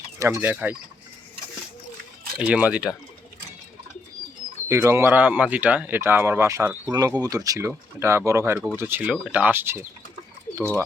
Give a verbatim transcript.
আমি দেখাই। এই যে মাদিটা, এই রং মারা মাদিটা, এটা আমার বাসার পুরনো কবুতর ছিল, এটা বড় ভাইয়ের কবুতর ছিল, এটা আসছে। তো